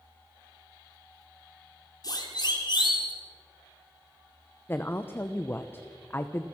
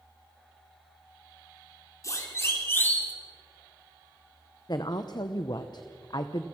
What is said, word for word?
Then I'll tell you what, I've been